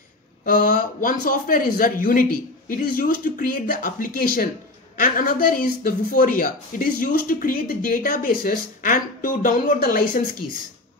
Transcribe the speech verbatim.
Uh, one software is that Unity. It is used to create the application, and another is the Vuforia. It is used to create the databases and to download the license keys.